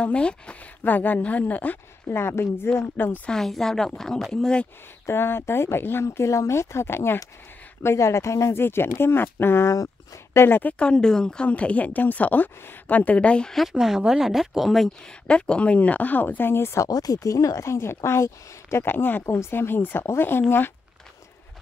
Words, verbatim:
mét. Và gần hơn nữa là Bình Dương, Đồng Xoài dao động khoảng bảy mươi tới bảy mươi lăm ki lô mét thôi cả nhà. Bây giờ là Thanh đang di chuyển cái mặt à, đây là cái con đường không thể hiện trong sổ. Còn từ đây hát vào với là đất của mình. Đất của mình nở hậu ra như sổ thì tí nữa Thanh sẽ quay cho cả nhà cùng xem hình sổ với em nha.